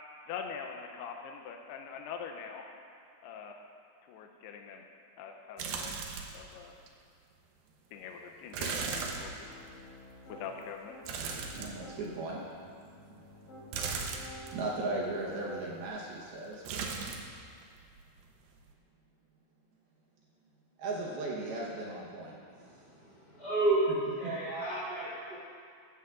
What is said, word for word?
the nail in the coffin, but an, another nail uh, towards getting them out, out of, of uh, being able to enjoy without the government. That's a good point. Not that I agree with everything Massey says. As of late, he has been on point. Okay, I